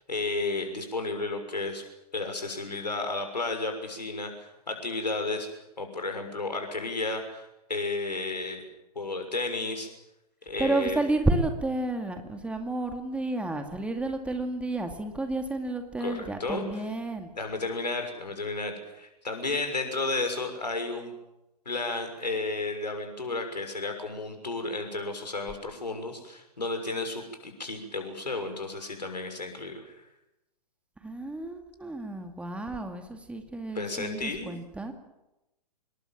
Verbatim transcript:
eh, disponible lo que es eh, accesibilidad a la playa, piscina, actividades como por ejemplo arquería, eh, juego de tenis. Pero eh, salir del hotel, o sea, amor, un día, salir del hotel un día, cinco días en el hotel, ya ¿Correcto? también. Déjame terminar, déjame terminar. También dentro de eso hay un plan eh, de aventura que sería como un tour entre los océanos profundos, donde tienen su ki- kit de buceo, entonces sí también está incluido. Ah, wow, eso sí que Pensé en ti, tienes cuenta.